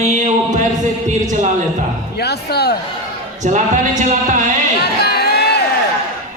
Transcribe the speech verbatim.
ये वो पैर से तीर चला लेता है। Yes sir. चलाता नहीं चलाता है।